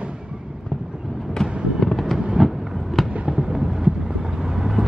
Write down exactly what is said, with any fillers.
(no speech)